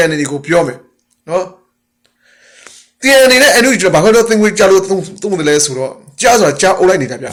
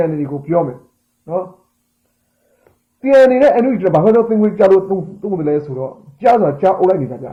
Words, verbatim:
နေဒီကိုပြောမယ်နော်တရားအနေနဲ့အန်ယူဂျီဘာလို့သင်္ကွေးကြလို့သုံးသုံးတယ်လဲဆိုတော့ကြားဆိုတာကြားအုပ်လိုက်နေတာဗျ